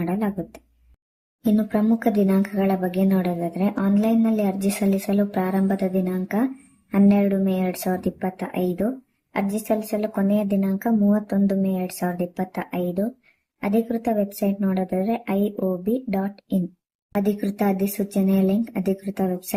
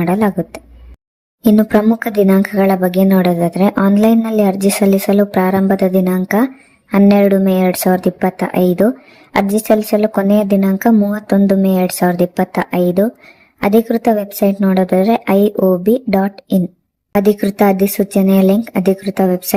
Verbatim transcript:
ಮಾಡಲಾಗುತ್ತೆ. ಇನ್ನು ಪ್ರಮುಖ ದಿನಾಂಕಗಳ ಬಗ್ಗೆ ನೋಡೋದಾದ್ರೆ, ಆನ್ಲೈನ್ನಲ್ಲಿ ಅರ್ಜಿ ಸಲ್ಲಿಸಲು ಪ್ರಾರಂಭದ ದಿನಾಂಕ ಹನ್ನೆರಡು ಮೇ ಎರಡ್ ಸಾವಿರದ ಇಪ್ಪತ್ತ ಐದು. ಅರ್ಜಿ ಸಲ್ಲಿಸಲು ಕೊನೆಯ ದಿನಾಂಕ ಮೂವತ್ತೊಂದು ಮೇ ಎರಡ್ ಸಾವಿರದ ಇಪ್ಪತ್ತ ಐದು. ಅಧಿಕೃತ ವೆಬ್ಸೈಟ್ ನೋಡೋದಾದ್ರೆ I O B dot in. ಅಧಿಕೃತ ಅಧಿಸೂಚನೆಯ ಲಿಂಕ್, ಅಧಿಕೃತ ವೆಬ್ಸೈಟ್